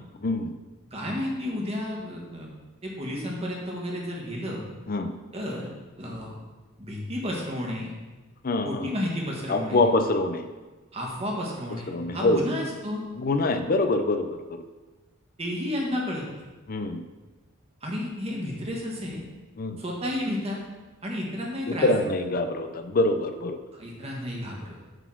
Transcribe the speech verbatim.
हं. काय माहिती उद्या अ, अ, ते पोलिसांपर्यंत वगैरे जर गेलं, हां. तर अ, भीती पसरवणे, हां. खोटी माहिती पसरवणे, अफवा पसरवणे. अफवा पसरवणे पसरवणे. हा हो. गुन्हा असतो. गुन्हा आहे. बरोबर, बरोबर, बरोबर. तेही यांना कळत नाही. हं. आणि हे भित्रे ससे हं. स्वतःही भितात आणि इतरांनाही त्रास देतात. इतरांनाही घाबरवतात. बरोबर, बरोबर. इतरांनाही घाबरवतात.